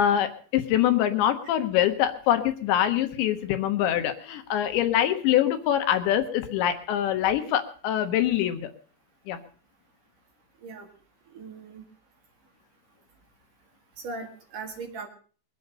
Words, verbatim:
uh, is remembered not for wealth, for his values he is remembered. Uh, a life lived for others is li- uh, life uh, well lived. Yeah. Yeah. Mm. So at, as we talk